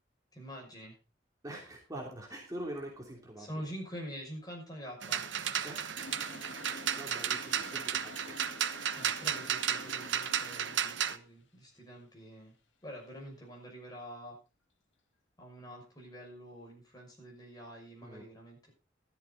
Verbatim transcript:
Ti immagini? Guarda, secondo me non è così improbabile. Sono cinquemila, cinquanta k. Di sti tempi. Guarda, veramente quando arriverà a un alto livello l'influenza delle A I, magari mm. veramente